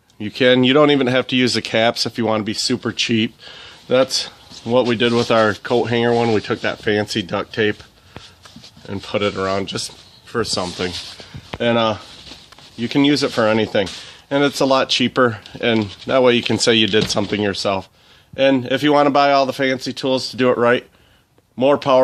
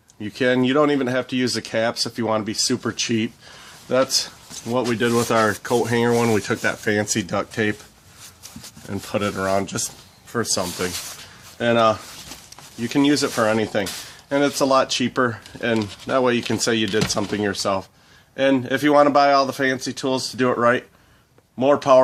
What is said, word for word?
You can. You don't even have to use the caps if you want to be super cheap. That's what we did with our coat hanger one. We took that fancy duct tape and put it around just for something. And uh, you can use it for anything. And it's a lot cheaper, and that way you can say you did something yourself. And if you want to buy all the fancy tools to do it right, more power